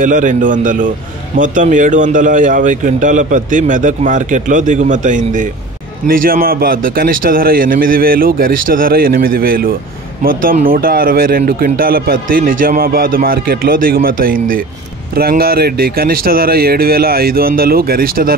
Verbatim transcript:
వేల రెండు వందలు. మొత్తం ఏడు వందల యాభై క్వింటాల పత్తి మెదక్ మార్కెట్లో దిగుమతయింది. నిజామాబాద్ కనిష్ట ధర ఎనిమిది వేలు, గరిష్ట ధర ఎనిమిది వేలు. మొత్తం నూట అరవై రెండు క్వింటాల పత్తి నిజామాబాద్ మార్కెట్లో దిగుమతయింది. రంగారెడ్డి కనిష్ట ధర ఏడు వేల ఐదు వందలు, గరిష్ట ధర